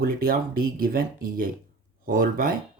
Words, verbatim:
probability of D given E I whole by